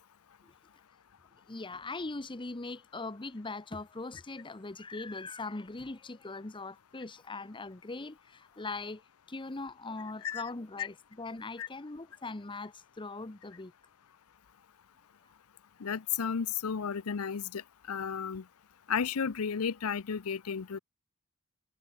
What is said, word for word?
Yeah, I usually make a big batch of roasted vegetables, some grilled chickens or fish, and a grain like quinoa or brown rice. Then I can mix and match throughout the week. That sounds so organized. Um, I should really try to get into.